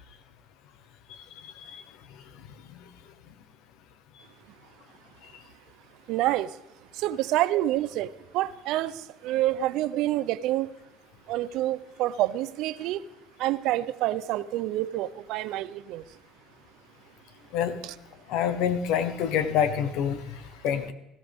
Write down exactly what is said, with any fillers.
Nice. So, beside in music, what else mm, have you been getting onto for hobbies lately? I'm trying to find something new to occupy my evenings. Well, I've been trying to get back into painting.